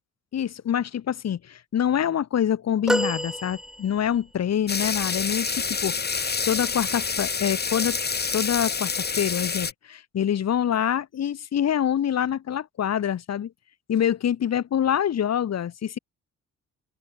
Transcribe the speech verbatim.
Isso, mas tipo assim, não é uma coisa combinada, sabe? Não é um treino, não é nada. É meio que tipo, toda quarta-feira, é, toda, toda quarta-feira, um exemplo, eles vão lá e se reúnem lá naquela quadra, sabe? E meio que quem tiver por lá joga. Se